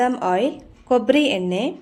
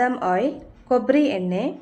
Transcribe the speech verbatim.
palm oil, ಕೊಬ್ಬರಿ ಎಣ್ಣೆ,